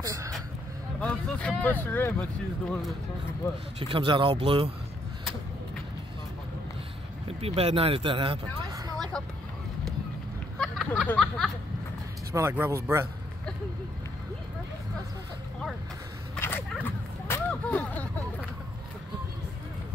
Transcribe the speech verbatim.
I was supposed to push her in, but she's the one that throws the butt. She comes out all blue. It'd be a bad night if that happened. Now I smell like a... You smell like Rebel's breath. Rebel's breath smells like fart.